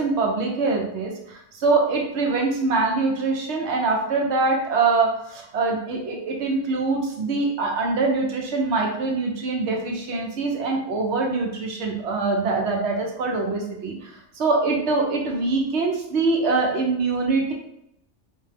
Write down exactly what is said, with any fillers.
in public health is, so it prevents malnutrition, and after that uh, uh, it, it it includes the uh, undernutrition, micronutrient deficiencies, and overnutrition, uh, that, that, that is called obesity. So it uh, it weakens the uh, immunity